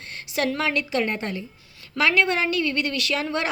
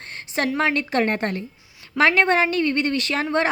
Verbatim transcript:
सन्मानित करण्यात आले. मान्यवरांनी विविध विषयांवर